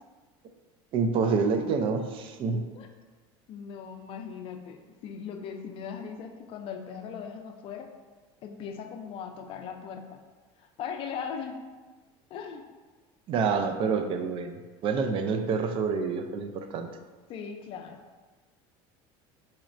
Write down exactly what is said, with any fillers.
Imposible que no. No, imagínate. Sí, lo que sí me da risa es que cuando al perro lo dejan afuera, empieza como a tocar la puerta para que le abran. Nada, pero qué bueno. Bueno, al menos el perro sobrevivió, fue lo importante. Sí, claro.